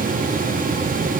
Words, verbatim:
(no speech)